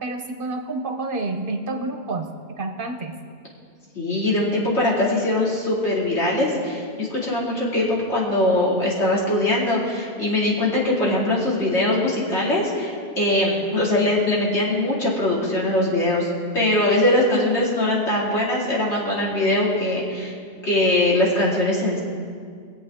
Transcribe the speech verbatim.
pero sí conozco un poco de, de estos grupos de cantantes. Sí, de un tiempo para acá se hicieron súper virales. Yo escuchaba mucho K-pop cuando estaba estudiando y me di cuenta que, por ejemplo, en sus videos musicales, eh, o sea, le, le metían mucha producción a los videos, pero a veces las canciones no eran tan buenas, era más buena el video que, que las canciones en sí.